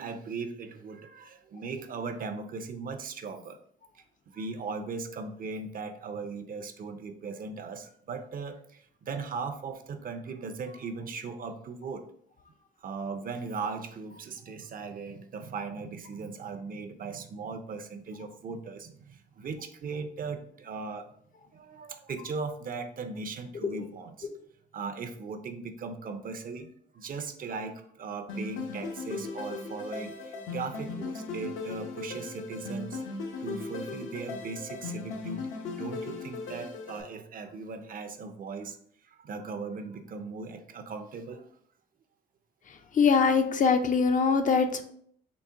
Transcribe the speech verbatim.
I believe it would make our democracy much stronger. We always complain that our leaders don't represent us, but uh, then half of the country doesn't even show up to vote. Uh, when large groups stay silent, the final decisions are made by small percentage of voters, which create a uh, picture of that the nation truly wants. Uh, if voting become compulsory, just like uh, paying taxes or following traffic rules, it uh, pushes citizens to fulfill their basic civic duty. Don't you think that uh, if everyone has a voice, the government become more ac- accountable? Yeah, exactly. You know, that's